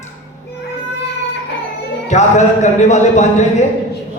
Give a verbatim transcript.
क्या करने वाले बन जाएंगे?